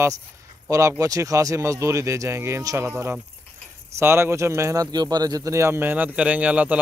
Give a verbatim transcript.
और आपको अच्छी खासी मजदूरी दे जाएंगे इंशाल्लाह ताला। सारा कुछ मेहनत के ऊपर है, जितनी आप मेहनत करेंगे अल्लाह ताला